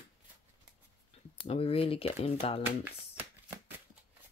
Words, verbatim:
Are we really getting balance?